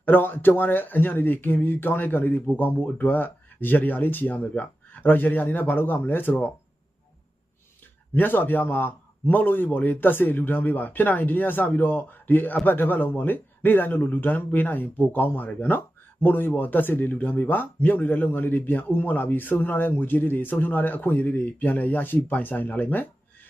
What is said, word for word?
အဲ့တော့ကျုံရတဲ့အညံ့လေးတွေကင်းပြီးကောင်းတဲ့ကန်လေးတွေပိုကောင်းဖို့အတွက်ရရလေးချီရမယ်ဗျအဲ့တော့ရရအနေနဲ့ဘာလုပ်ကြမလဲဆိုတော့မြတ်စွာဘုရားမှာမောက်လို့ရပေါ့လေတက်စေလူတန်းပေးပါဖြစ်နိုင်ရင်ဒီနေ့စပြီးတော့ဒီအဖက်တစ်ဖက်လုံးပေါ့လေနေ့တိုင်းလို့လူတန်းပေးနိုင်ရင်ပိုကောင်းပါတယ်ဗျနော်မို့လို့ရပေါ့တက်စေလေးလူတန်းပေးပါမြုပ်နေတဲ့လုပ်ငန်းလေးတွေပြန်ဥမောလာပြီးဆုံးရှုံးတဲ့ငွေကြေးလေးတွေဆုံးရှုံးတဲ့အခွင့်အရေးလေးတွေပြန်လဲရရှိပိုင်ဆိုင်လာလိမ့်မယ်